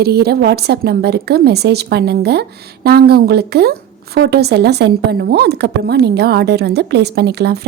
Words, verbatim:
தெரிகிற வாட்ஸ்அப் நம்பருக்கு மெசேஜ் பண்ணுங்கள். நாங்கள் உங்களுக்கு ஃபோட்டோஸ் எல்லாம் சென்ட் பண்ணுவோம். அதுக்கப்புறமா நீங்கள் ஆர்டர் வந்து ப்ளேஸ் பண்ணிக்கலாம்.